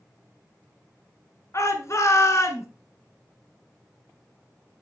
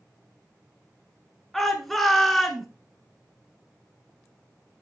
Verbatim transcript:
Advance!